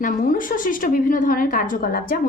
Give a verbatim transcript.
না মনুষ্য সৃষ্ট বিভিন্ন ধরনের কার্যকলাপ যা